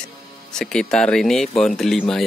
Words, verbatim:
sekitar ini pohon delima